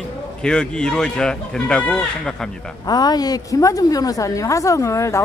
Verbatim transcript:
개혁이 이루어져야 된다고 생각합니다. 아, 예, 김하중 변호사님 화성을